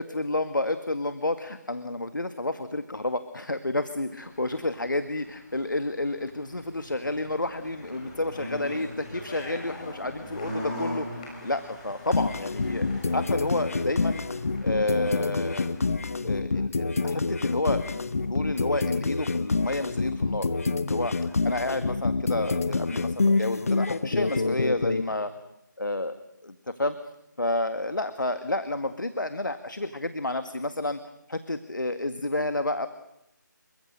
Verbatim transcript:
اطفي اللمبه اطفي اللمبات. انا لما ابتديت ادفع بقى فواتير الكهرباء بنفسي واشوف الحاجات دي، ال- ال- ال- التلفزيون فضل شغال ليه، المروحه دي متسابه شغاله ليه، التكييف شغال ليه واحنا مش قاعدين في الاوضه ده كله. لا فطبعا يعني عارفه اللي هو دايما آه، آه، حته اللي هو بيقول اللي هو اللي ايده في الميه مش زي ايده في النار. اللي هو انا قاعد مثلا كده قبل مثلا ما اتجوز وكده انا مش شايل مسؤوليه زي ما آه، انت فاهم. فلا فلا لما ابتديت بقى ان انا اشيل الحاجات دي مع نفسي، مثلا حته آه، الزباله بقى